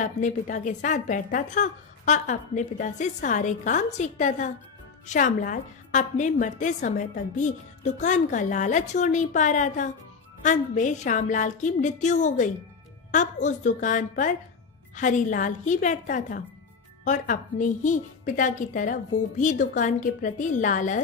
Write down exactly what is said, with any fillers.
अपने पिता के साथ बैठता था और अपने पिता से सारे काम सीखता था। श्यामलाल अपने मरते समय तक भी दुकान का लालच छोड़ नहीं पा रहा था। अंत में श्यामलाल की मृत्यु हो गई। अब उस दुकान पर हरिलाल ही बैठता था और अपने ही पिता की तरह वो भी दुकान के प्रति लालच